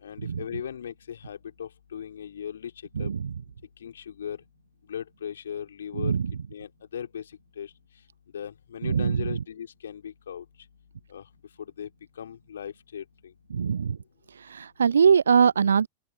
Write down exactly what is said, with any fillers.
And if everyone makes a habit of doing a yearly checkup, checking sugar, blood pressure, liver, kidney, and other basic tests, then many dangerous diseases can be caught uh, before they become life threatening. Ali, uh, another